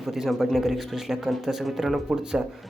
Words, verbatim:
छत्रपती संभाजीनगर एक्सप्रेसला. तसं मित्रांनो पुढचा